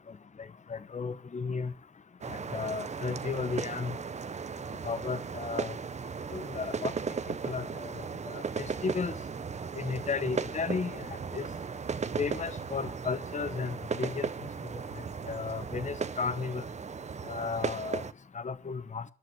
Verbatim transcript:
like heterogeneous uh, relatively young uh, power. Uh, uh, what people are uh, festivals in Italy. Italy is famous for cultures and religious festivals like uh, Venice Carnival. Uh, its colorful masks